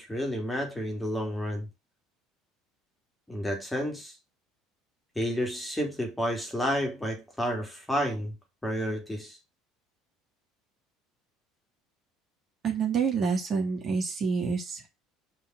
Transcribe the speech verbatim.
really matter in the long run. In that sense, failure simplifies life by clarifying priorities. Another lesson I see is